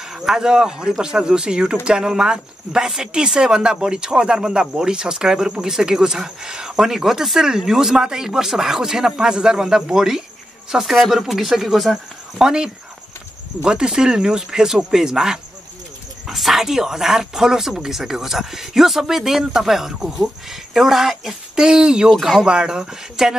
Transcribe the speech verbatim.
आज हरिप्रसाद जोशी युट्युब च्यानलमा बासठी सय भन्दा बढी छ हजार भन्दा बढी सब्सक्राइबर पुगिसकेको छ। अनि गतिशील न्युजमा त एक वर्ष भएको छैन पाँच हजार भन्दा बढी सब्सक्राइबर पुगिसकेको छ। अनि गतिशील न्युज फेसबुक पेजमा साठी हजार फलोवर्स पुगिसकेको छ। यो सबै देन तपाईहरुको हो। एउटा यस्तै यो गाउँबाट च्यानल